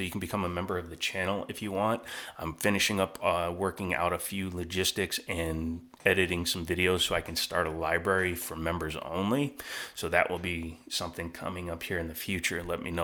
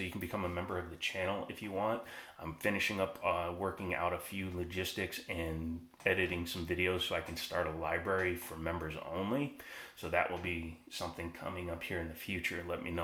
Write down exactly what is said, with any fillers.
You can become a member of the channel if you want. I'm finishing up uh, working out a few logistics and editing some videos so I can start a library for members only. So that will be something coming up here in the future. Let me know